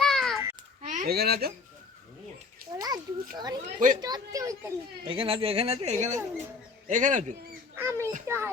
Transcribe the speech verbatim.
এখানে আছো এখানে আছো এখানে আছো এখানে আছো এখানে আছো